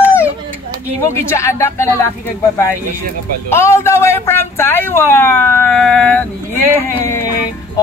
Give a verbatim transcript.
Imo gidya anak na lalaki kag babae. All the way from Taiwan. Yay!